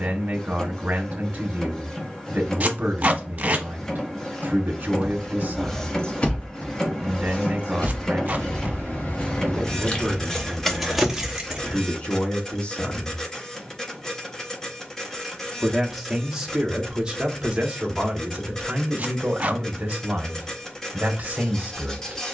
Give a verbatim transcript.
Then may God grant unto you that your burdens may be light through the joy of his Son. And then may God grant you that your burdens may be light through the joy of his Son. For that same Spirit which doth possess your bodies at the time that ye go out of this life, that same Spirit